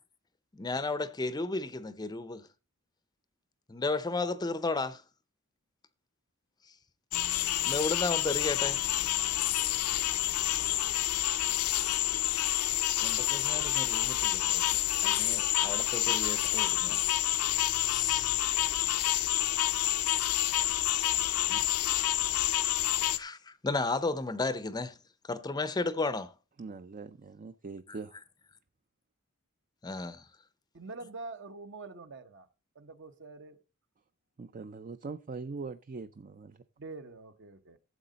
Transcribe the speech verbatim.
ഞാനവിടെ കെരൂബ് ഇരിക്കുന്നു, കെരൂബ്. നിന്റെ വിഷമമൊക്കെ തീർന്നോടാ? എവിടുന്നാ അവൻ തെറി കേട്ടെ? അവിടെ പോയിട്ട് കേട്ടോ. ഇങ്ങനെ ആദ്യമൊന്നും മിണ്ടായിരിക്കുന്നേ. കർത്തൃമേശ എടുക്കുവാണോ? നല്ല ഞാൻ കേൾക്കുക. ആ ഇന്നലെ എന്താ റൂം വല്ലതും ഉണ്ടായിരുന്നോ? പെന്തക്കോസ്തുകാര് പെന്തക്കോസ്തം ഫൈവ് പാർട്ടിയായിരുന്നു. നല്ല ഓക്കെ ഓക്കെ